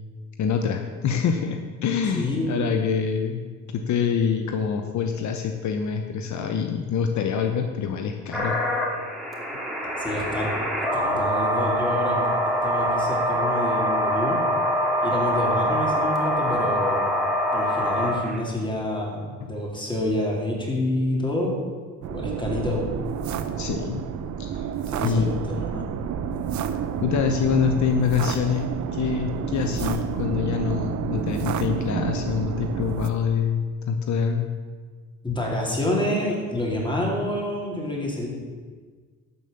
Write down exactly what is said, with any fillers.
en otra. Ahora Sí. que, que estoy como full clase, estoy muy estresado y me gustaría volver, pero igual es caro. Sí, es caro, es caro. Todo. Yo, yo ahora que estaba aquí cerca como de Ñuñoa, íbamos de barrio en ese campamento, pero por lo general el gimnasio ya de boxeo ya hecho y todo, igual es carito. Sí. Y Bastante, la verdad. puta, así cuando estoy en vacaciones, ¿qué, qué así cuando ya no, no te estoy en clase o no estoy preocupado de tanto de algo? Vacaciones, lo que más hago, yo creo que es